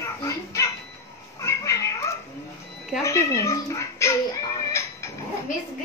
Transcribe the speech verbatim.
क्या कर रहे हैं?